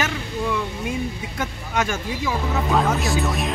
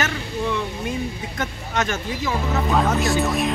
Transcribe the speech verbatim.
यार मेन दिक्कत आ जाती है कि ऑटोग्राफ हटा दिया